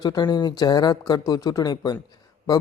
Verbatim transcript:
ચૂંટણીની જાહેરાત કરતું ચૂંટણી પંચ।